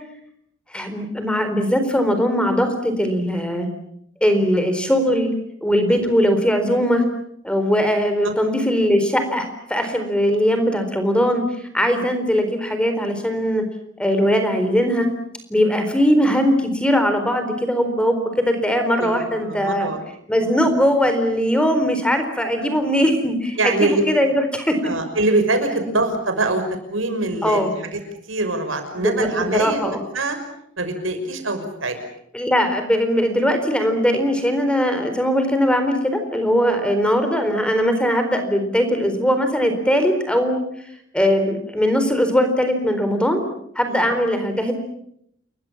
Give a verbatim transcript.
مع بالذات في رمضان مع ضغطة ال ال الشغل والبيت ولو في عزومة وتنضيف الشقة في آخر الأيام بتاعة رمضان، عايزة أنزل أجيب حاجات علشان الولاد عايزينها، بيبقى في مهام كتيرة على بعض كده هوب، هوب كده تلاقيها مرّة واحدة أنت مزنوق جوّه اليوم مش عارف أجيبه منين، أجيبه يعني كده يروح كده. آه، اللي بيتعبِك الضغطة بقى وتكويم ال آه. الحاجات كتير ورا بعض، إنما بالضبط بصراحة العمايل آه. نفْسها ما بتضايقكيش أو بتتعبِك. لأ، ب م دلوقتي لأ ما بتضايقنيش، لإن أنا زي ما باقول لِك أنا باعمل كده، اللي هو النهارده أنا أنا مثلًا هابدأ ببداية الأسبوع مثلًا التالت أو آمم، من نُص الأسبوع التالت من رمضان، هابدأ أعمل هاجهّز